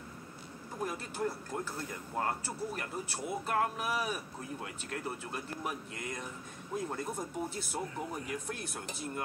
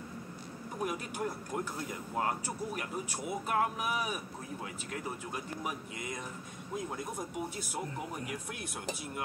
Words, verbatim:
不過有啲推行改革嘅人話捉嗰個人去坐監啦，佢以為自己喺度做緊啲乜嘢啊？我認為你嗰份報紙所講嘅嘢非常之啱。